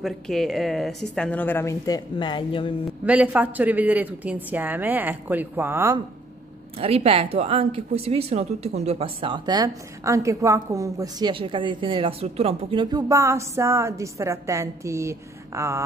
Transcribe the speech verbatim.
perché eh, si stendono veramente meglio. Ve le faccio rivedere tutti insieme, eccoli qua. Ripeto, anche questi qui sono tutti con due passate, anche qua comunque sia cercate di tenere la struttura un pochino più bassa, di stare attenti a